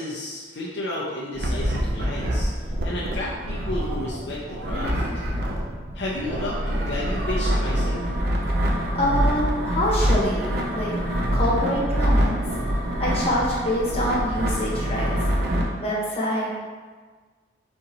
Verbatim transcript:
is filter out indecisive clients and attract people who respect the craft. Have you looked at value-based pricing? Uh, partially, like corporate clients, I charge based on usage rights, website,